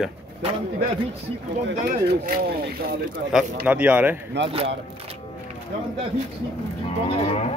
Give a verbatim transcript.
vinte e cinco vamos dar a eu. Na, na diária, é? Na diária. vinte e cinco vamos dar a eu.